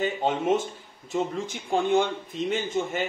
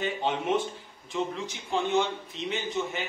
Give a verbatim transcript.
almost जो blue चिक कॉर्नियोल female जो है